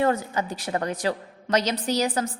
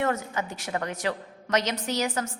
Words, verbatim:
George അധ്യക്ഷത വഹിച്ചു. Y M C A സംസ്ഥാന